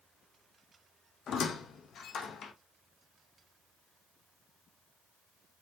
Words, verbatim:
(no speech)